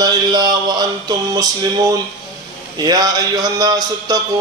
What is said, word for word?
إلا وأنتم مسلمون. يا أيها الناس اتقوا